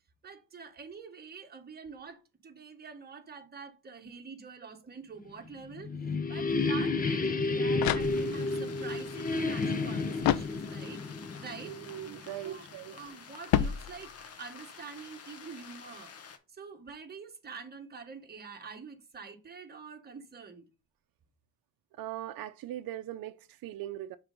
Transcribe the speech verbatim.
But uh, anyway, uh, we are not today. We are not at that uh, Haley Joel Osment robot level, but we are creating A I that can have surprisingly natural conversations, right? Right. Right, right. Uh, what looks like understanding even humor. So, where do you stand on current A I? Are you excited or concerned? Uh, actually, there's a mixed feeling regarding.